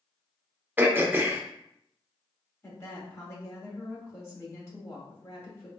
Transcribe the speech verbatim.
At that, Polly gathered her up close and began to walk with rapid footsteps.